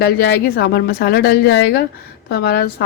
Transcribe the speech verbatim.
डल जाएगी, सांभर मसाला डल जाएगा तो हमारा